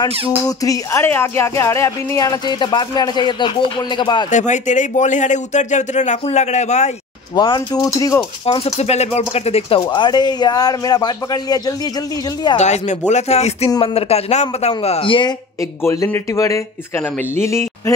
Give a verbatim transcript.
One two three. अरे आगे आगे, अरे अभी नहीं आना चाहिए था, बाद में आना चाहिए था गो बोलने के बाद। अरे भाई तेरे ही बॉल है, अरे उतर जाओ, तेरा नाखून लग रहा है भाई। One two three go. कौन सबसे पहले बॉल पकड़ते देखता हूँ। अरे यार मेरा भाई पकड़ लिया, जल्दी जल्दी जल्दी। गाइस मैं बोला था इस तीन बंदर का नाम बताऊंगा। ये एक गोल्डन रिट्रीवर है, इसका नाम है लिली।